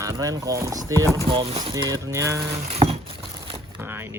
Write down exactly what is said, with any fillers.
kemarin komstir komstirnya. Nah ini